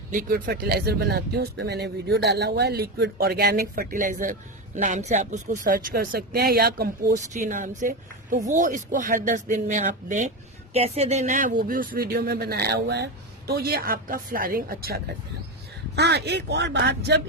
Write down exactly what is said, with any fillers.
Liquid fertiliser बनाती हूँ, उस पर मैंने वीडियो डाला हुआ है। लिक्विड ऑर्गेनिक फर्टिलाइजर नाम से आप उसको सर्च कर सकते हैं, या कंपोस्ट ही नाम से। तो वो इसको हर दस दिन में आप दें। कैसे देना है वो भी उस वीडियो में बनाया हुआ है। तो ये आपका फ्लावरिंग अच्छा करता है। हाँ, एक और बात, जब